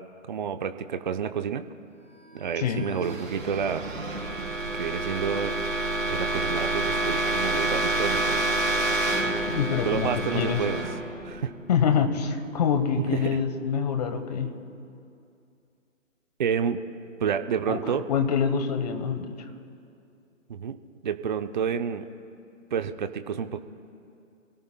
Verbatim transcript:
cómo practicar cosas en la cocina. A ver si Sí. mejoro un poquito la que viene siendo pues, la cocina, porque estoy como muy básico en eso. Uy, pero Solo ¿cómo que pasta no se puede quieres? más. ¿Cómo que quieres mejorar o qué? Em, pues, ya, de ¿O, pronto, o en qué le gustaría, mejor dicho? ujú, de pronto en pues platicos un poco